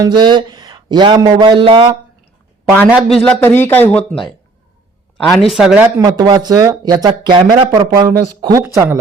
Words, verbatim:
म्हणजे या मोबाईलला पाण्यात भिजला तरीही काही होत नाही आणि सगळ्यात महत्त्वाचं याचा कॅमेरा परफॉर्मन्स खूप चांगला